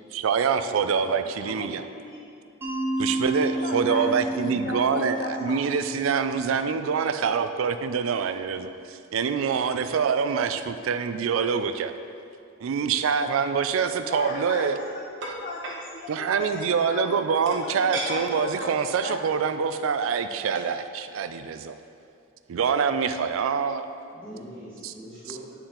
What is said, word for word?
شایان خدا وکیلی میگم، گوش بده، خدا وکیلی گانه میرسیدم رو زمین گان خرابکار میدادم علیرضا. یعنی معارفه برام مشکوک ترین دیالوگو کرد. این شهروند باشه اصلا تابلوه. تو همین دیالوگو با هم کرد، تو اون بازی کنسشو خوردم، گفتم ای کلک علیرضا گانم میخوای ها.